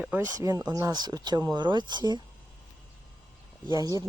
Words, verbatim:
Ось він у нас у цьому році ягідний.